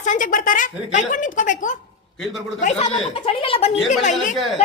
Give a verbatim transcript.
ಸಂಜೆಗೆ ಬರ್ತಾರೆ ಕೈಕೊಂಡು ನಿಂತ್ಕೋಬೇಕು. ಚಳಿಲೆಲ್ಲ ಬಂದು ನಿಂತಿಲ್ವಾ ಇಲ್ಲಿ?